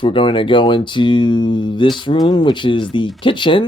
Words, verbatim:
we're going to go into this room, which is the kitchen.